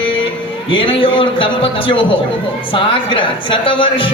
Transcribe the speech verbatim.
येनयोर्दम्पत्योः साग्र शतवर्ष